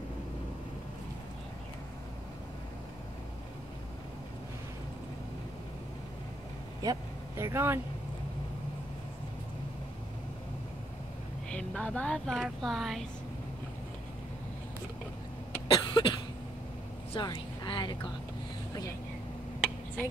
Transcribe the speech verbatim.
Yep, they're gone. And bye-bye, fireflies. Sorry, I had a cough. Okay.